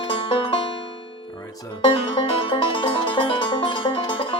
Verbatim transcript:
All right, so